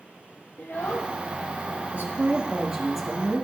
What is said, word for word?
You know? It's quiet by genes,